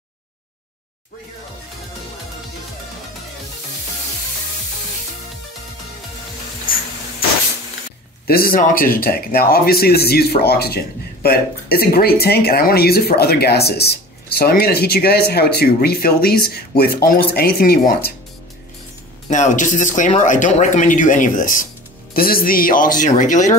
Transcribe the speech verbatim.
This is an oxygen tank. Now obviously this is used for oxygen, but it's a great tank and I want to use it for other gases. So I'm going to teach you guys how to refill these with almost anything you want. Now just a disclaimer, I don't recommend you do any of this. This is the oxygen regulator.